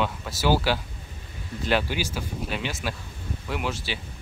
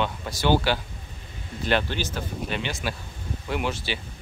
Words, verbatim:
поселка для туристов, для местных. Вы можете